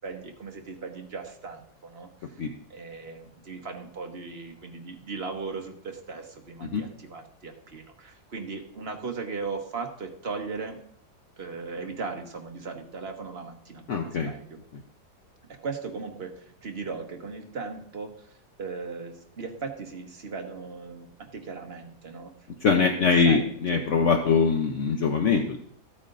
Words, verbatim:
svegli, come se ti svegli già stanco, no? Capito. E devi fare un po' di, quindi di, di lavoro su te stesso prima mm-hmm. di attivarti appieno. Quindi una cosa che ho fatto è togliere, eh, evitare insomma di usare il telefono la mattina appena okay. sveglio. E questo comunque ti dirò che con il tempo eh, gli effetti si, si vedono anche chiaramente, no? Cioè ne, ne, hai, ne hai provato un giovamento?